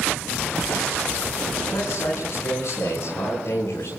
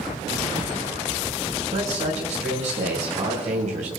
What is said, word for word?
Such strange things are dangerous.